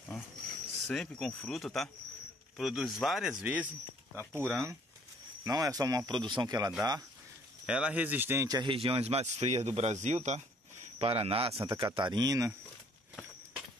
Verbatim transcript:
Ó, sempre com fruto, tá? Produz várias vezes, tá? Por ano. Não é só uma produção que ela dá. Ela é resistente às regiões mais frias do Brasil, tá? Paraná, Santa Catarina.